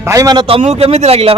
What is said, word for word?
भाई मान तुमको केमिति लागिला